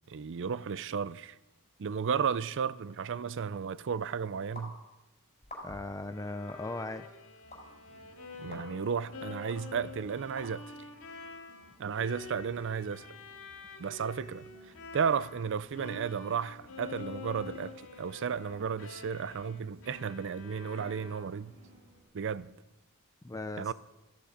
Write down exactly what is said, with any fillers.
يروح للشر لمجرد الشر، مش عشان مثلا هو مدفوع بحاجة معينة. انا اه عادي. يعني يروح انا عايز اقتل لان انا عايز اقتل، انا عايز اسرق لان انا عايز اسرق. بس على فكرة، تعرف ان لو في بني ادم راح قتل لمجرد القتل او سرق لمجرد السرقة، احنا ممكن احنا البني ادمين نقول عليه ان هو مريض بجد. يعني بس